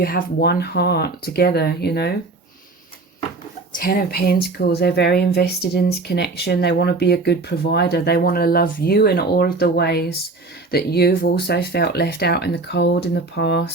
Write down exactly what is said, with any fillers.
You have one heart together, you know. Ten of Pentacles, they're very invested in this connection. They want to be a good provider. They want to love you in all of the ways that you've also felt left out in the cold in the past.